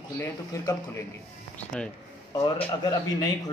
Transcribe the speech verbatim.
खुले हैं तो फिर कब खुलेंगे है? और अगर अभी नहीं खुले